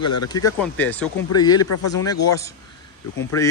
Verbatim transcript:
Galera, o que que acontece? Eu comprei ele para fazer um negócio. Eu comprei